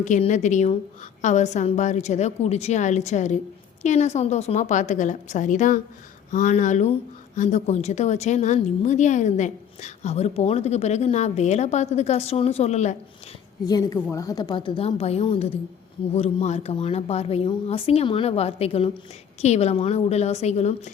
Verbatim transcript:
எனக்கு என்ன தெரியும், அவர் சம்பாதிச்சதை குடித்து அழிச்சாரு, என்னை சந்தோஷமாக பார்த்துக்கல, சரிதான். ஆனாலும் அந்த கொஞ்சத்தை வச்சே நான் நிம்மதியாக இருந்தேன். அவர் போனதுக்கு பிறகு நான் வேலை பார்த்தது கஷ்டம்னு சொல்லலை, எனக்கு உலகத்தை பார்த்து தான் பயம் வந்தது. ஒரு மார்க்கமான பார்வையும் அசிங்கமான வார்த்தைகளும் கேவலமான உடல் ஆசைகளும்